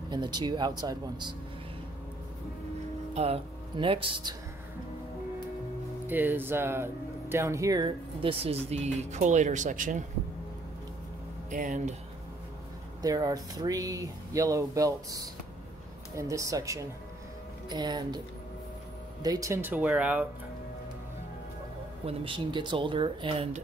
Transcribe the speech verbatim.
and the two outside ones. Uh, next is uh, down here. This is the collator section, and there are three yellow belts in this section, and they tend to wear out when the machine gets older, and